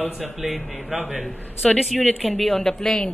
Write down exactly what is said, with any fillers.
a plane may travel. So this unit can be on the plane.